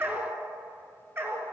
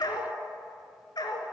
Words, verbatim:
(no speech)